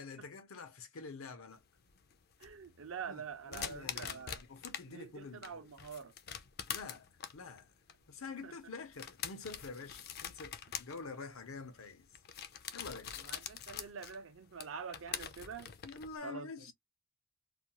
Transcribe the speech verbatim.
انت جاي بتلعب في سكيل اللعبه. لا لا لا انا المفروض تديني كل الخدعه والمهاره. لا لا بس انا جبتها في الاخر اتنين صفر يا باشا. اتنين صفر جوله رايحه جايه انا فايز. يلا يا باشا ما عندناش تحليل لعبتك عشان في ملعبك يعني وكده. يلا يا باشا